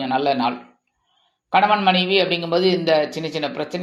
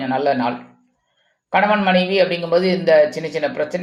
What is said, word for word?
நல்ல நாள். கணவன் மனைவி அப்படிங்கும்போது இந்த சின்ன சின்ன பிரச்சனை